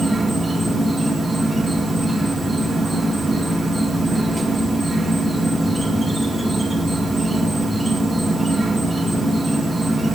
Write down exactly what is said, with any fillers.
(no speech)